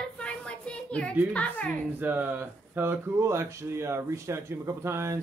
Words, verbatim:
Find what's in here. The dude seems uh, hella cool. Actually uh, reached out to him a couple times.